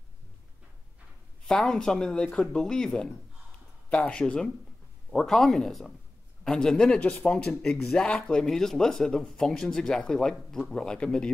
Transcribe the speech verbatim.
found something that they could believe in, fascism or communism. And, and then it just functioned exactly, I mean, he just listed, it functions exactly like, like a medieval